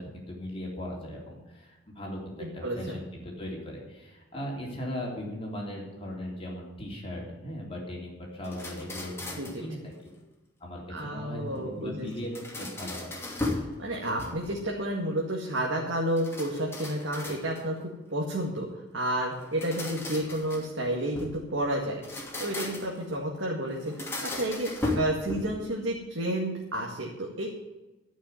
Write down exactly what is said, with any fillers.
কিন্তু মিলিয়ে পরা যায় এবং ভালো কিন্তু ঠিক একটা বলেছেন। ফ্যাশন কিন্তু তৈরি করে। আ এছাড়া বিভিন্ন মানের ধরনের যেমন টি-শার্ট, হ্যাঁ? বা ডেনিম বা ট্রাউজার এগুলো কিন্তু জি, জি। কিনে থাকি। আমার কাছে মনে হয় যে ও এগুলো মিলিয়ে বুঝেছি। পড়লে ভালো হয়। মানে আপনি চেষ্টা করেন মূলত সাদা কালো পোশাক কেনার কারণ এটা আপনার খুব পছন্দ। আর এটা কিন্তু যেকোনো স্টাইলেই কিন্তু পরা যায়। তো এটা কিন্তু আপনি চমৎকার বলেছেন। আচ্ছা এই যে আ সৃজনশীল যে ট্রেন্ড আসে তো এই